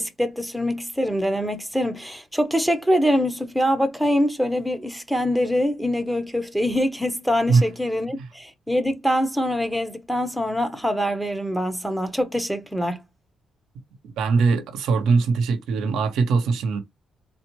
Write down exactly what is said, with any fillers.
Bisiklette sürmek isterim, denemek isterim. Çok teşekkür ederim Yusuf ya. Bakayım şöyle bir İskender'i, İnegöl köfteyi, kestane şekerini yedikten sonra ve gezdikten sonra haber veririm ben sana. Çok teşekkürler. Ben de sorduğun için teşekkür ederim. Afiyet olsun şimdi.